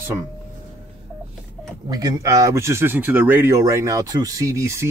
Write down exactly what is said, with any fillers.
Some we can. I uh, was just listening to the radio right now too. C D C